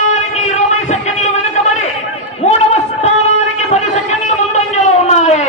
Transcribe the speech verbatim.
ఇరవై సెకండ్లు వెనుకబడి మూడవ స్థానానికి పది సెకండ్లు ముందంజలో ఉన్నాయి.